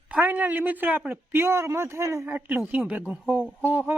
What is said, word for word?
finally મિત્રો આપણે પ્યોરમાં થાય ને આટલું થયું ભેગું હો હો